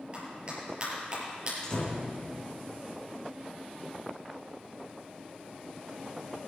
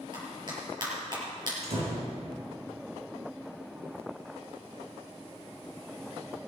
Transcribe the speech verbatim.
(no speech)